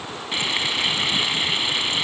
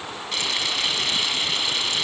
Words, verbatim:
(no speech)